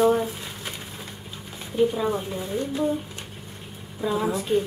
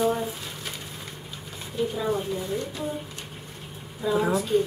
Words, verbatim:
Приправа для рыбы, прованские